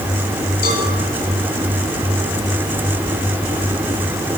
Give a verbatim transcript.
(no speech)